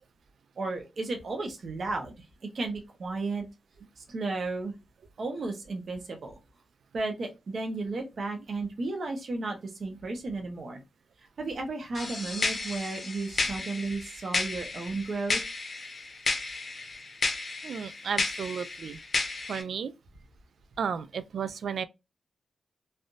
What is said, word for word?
Or is it always loud? It can be quiet, slow, almost invisible. But th- then you look back and realize you're not the same person anymore. Have you ever had a moment where you suddenly saw your own growth? Hmm, absolutely. For me, um, it was when I